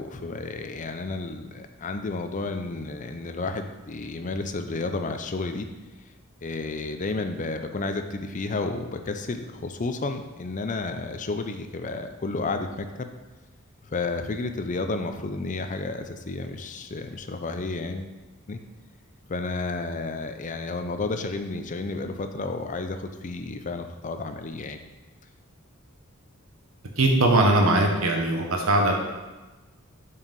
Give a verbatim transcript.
يعني انا ال- عندي موضوع ان ان الواحد يمارس الرياضه مع الشغل دي. إيه، دايما ب- بكون عايز ابتدي فيها وبكسل، خصوصا ان انا شغلي بقى كله قعدة مكتب. ففكرة الرياضة المفروض ان هي حاجة اساسية، مش مش رفاهية يعني. فانا يعني هو الموضوع ده شاغلني شاغلني بقاله فترة، وعايز اخد فيه فعلا خطوات عملية يعني. أكيد طبعًا أنا معاك يعني وهاساعدك